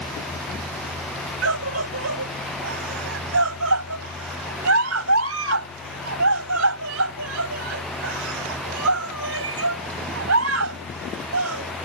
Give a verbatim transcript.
(no speech)